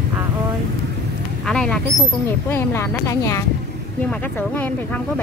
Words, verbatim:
À ơi, ở đây là cái khu công nghiệp của em làm đó cả nhà. Nhưng mà cái xưởng em thì không có bị